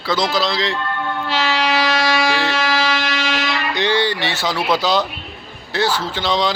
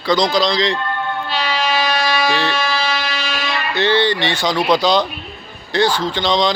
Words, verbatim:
ਕਦੋਂ ਕਰਾਂਗੇ ਤੇ ਇਹ ਨਹੀਂ ਸਾਨੂੰ ਪਤਾ। ਇਹ ਸੂਚਨਾਵਾਂ